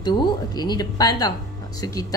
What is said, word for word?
Tu, okey, ni depan tau. So kita